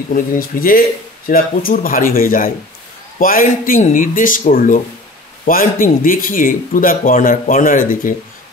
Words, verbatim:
কোনো জিনিস ভিজে সেটা প্রচুর ভারী হয়ে যায়। পয়েন্টিং নির্দেশ করলো, পয়েন্টিং দেখিয়ে টু দ্য কর্নার, কর্নারে দেখে